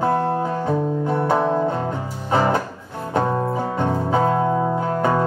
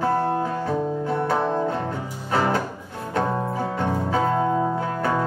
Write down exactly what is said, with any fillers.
(no speech)